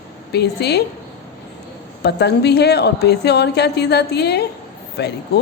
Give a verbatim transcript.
पे से पतंग भी है और पे से और क्या चीज़ आती है? Very good.